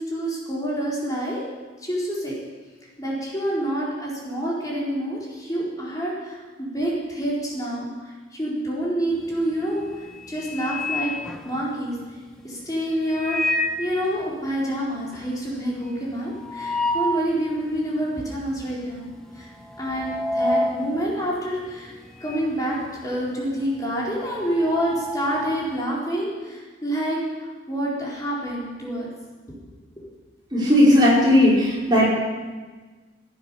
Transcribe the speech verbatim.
to scold us like she used to say that you are not a small kid anymore, you are big thieves now. You don't need to, you know, just laugh like monkeys. Stay in your, you know, pajamas. I used to be like, okay, ma'am, don't worry, we will be in our pajamas right now. And that moment after coming back uh, to the garden, and we all started laughing like what happened to us. Exactly. That